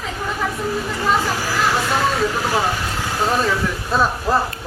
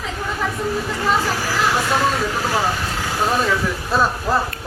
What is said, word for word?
थोडंफार समजून घ्यावं शकतं ना. असं म्हणून घेतो तुम्हाला, सगळ्यांना घेतलंय. चला वा.